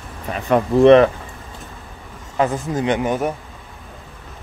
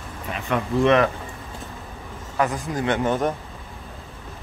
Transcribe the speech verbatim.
Pfefferbuah. Hast du es nicht mehr, oder?